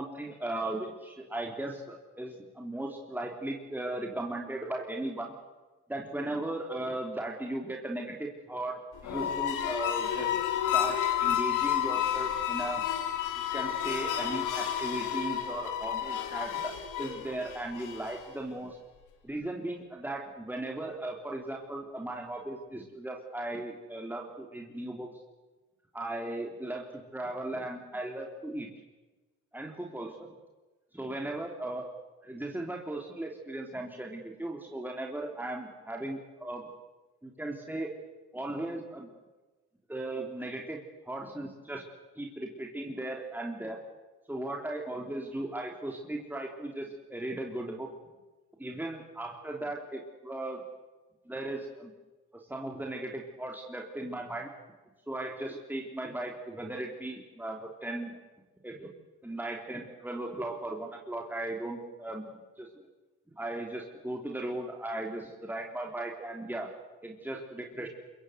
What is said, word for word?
something uh, which I guess is most likely uh, recommended by anyone, that whenever uh, that you get a negative thought, you should uh, just start engaging yourself in a, you can say, any activities or hobbies that is there and you like the most. Reason being that whenever, uh, for example, uh, my hobbies is to just I uh, love to read new books, I love to travel, and I love to eat and cook also. So whenever uh, this is my personal experience I'm sharing with you. So whenever I'm having, uh, you can say, always uh, the negative thoughts is just keep repeating there and there. So what I always do, I firstly try to just read a good book. Even after that, if uh, there is uh, some of the negative thoughts left in my mind, so I just take my bike, whether it be uh, ten, if night ten, twelve o'clock or one o'clock. I don't um, just, I just go to the road, I just ride my bike, and yeah, it just refreshes.